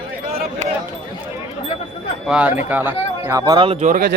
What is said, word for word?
వారిని కాల వ్యాపారాలు జోరుగా